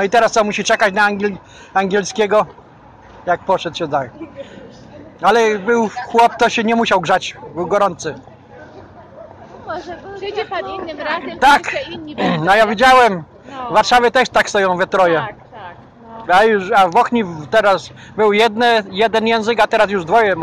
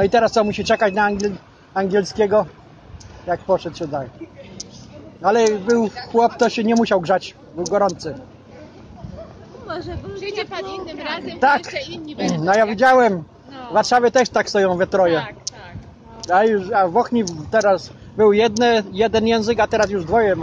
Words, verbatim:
I teraz co, musi czekać na angiel, angielskiego, jak poszedł się dalej. Ale był chłop, to się nie musiał grzać, był gorący. Przyjdzie pan innym razem, tak, inni będą. No ja widziałem, no. W Warszawie też tak stoją we troje. Tak, tak, no. A, już, a w Bochni teraz był jedne, jeden język, a teraz już dwoje.